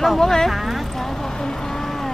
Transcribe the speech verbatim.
มะม่วงไหมขอบคุณค่ะ